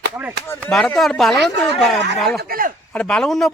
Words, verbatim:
భారత్ ఆడ బలం ఉంది, బలం ఆడ బలం ఉన్న